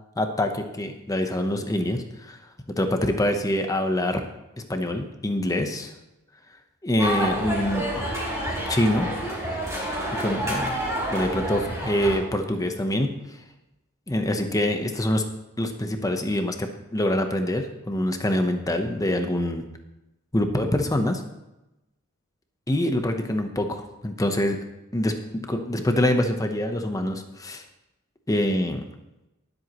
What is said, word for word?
ataque que realizaron los aliens, la tropa tripa decide hablar español, inglés, eh, un chino, y con, con de pronto eh, portugués también. Eh, así que estos son los, los principales idiomas que logran aprender con un escaneo mental de algún grupo de personas y lo practican un poco. Entonces, des- co- después de la invasión fallida, los humanos eh,